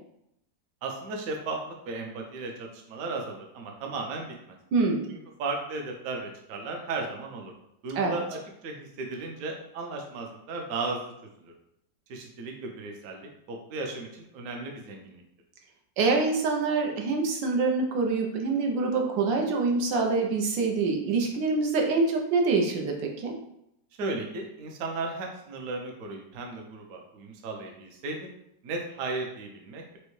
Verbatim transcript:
Aslında şeffaflık ve empatiyle çatışmalar azalır ama tamamen bitmez. Hımm. Çünkü farklı hedefler ve çıkarlar her zaman olur. Duygular Evet. açıkça hissedilince anlaşmazlıklar daha hızlı çözülür. Çeşitlilik ve bireysellik toplu yaşam için önemli bir zenginliktir. Eğer insanlar hem sınırlarını koruyup hem de gruba kolayca uyum sağlayabilseydi, ilişkilerimizde en çok ne değişirdi peki? Şöyle ki, insanlar hem sınırlarını koruyup hem de gruba uyum sağlayabilseydi, net hayır diyebilmek